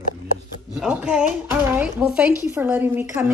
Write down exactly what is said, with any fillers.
Okay, all right. Well, thank you for letting me come in.